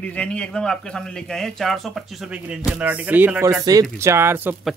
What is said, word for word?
Designing एकदम आपके सामने लेके आए हैं। चार सौ पच्चीस रुपए की रेंज के अंदर आर्टिकल, चार सौ